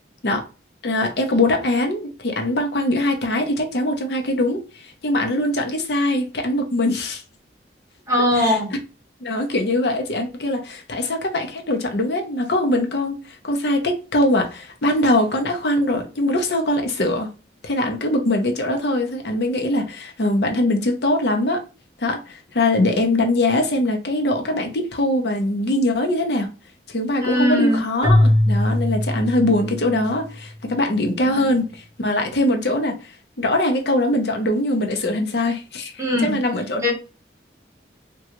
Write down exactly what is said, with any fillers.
Đó. À, em có bốn đáp án thì ảnh băn khoăn giữa hai cái thì chắc chắn một trong hai cái đúng, nhưng mà ảnh luôn chọn cái sai, cái ảnh bực mình. Ồ. Đó kiểu như vậy, chị anh kêu là tại sao các bạn khác đều chọn đúng hết mà có một mình con con sai cái câu mà ban đầu con đã khoan rồi nhưng một lúc sau con lại sửa. Thế là anh cứ bực mình cái chỗ đó thôi, thôi anh mới nghĩ là ờ, bản thân mình chưa tốt lắm á. Đó ra là để em đánh giá xem là cái độ các bạn tiếp thu và ghi nhớ như thế nào, chứ bài cũng không có điều Ừm. khó. Đó nên là chắc anh hơi buồn cái chỗ đó, là các bạn điểm cao hơn mà lại thêm một chỗ là rõ ràng cái câu đó mình chọn đúng nhưng mà mình lại sửa thành sai. Chắc là Ừm. nằm ở chỗ đó.